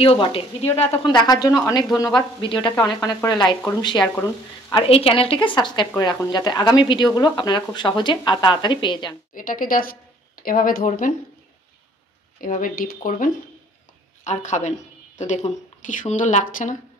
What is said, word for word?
Video বটে। ভিডিওটা এতক্ষণ দেখার জন্য অনেক ধন্যবাদ। ভিডিওটাকে অনেক অনেক করে লাইক করুন, শেয়ার করুন, আর এই চ্যানেলটিকে সাবস্ক্রাইব করে রাখুন যাতে আগামী ভিডিওগুলো আপনারা খুব সহজে আর তাড়াতাড়ি পেয়ে যান। এটাকে জাস্ট এভাবে ধরবেন, এভাবে ডিপ করবেন আর খাবেন। তো দেখুন কি সুন্দর লাগছে না।